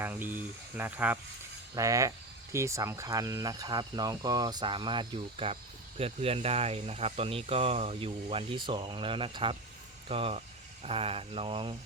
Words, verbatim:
อย่างดีนะครับและที่สำคัญนะครับน้องก็สามารถอยู่กับเพื่อนๆได้นะครับตอนนี้ก็อยู่วันที่สองแล้วนะครับก็น้อง